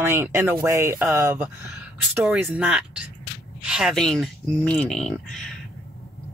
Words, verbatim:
in a way of stories not having meaning.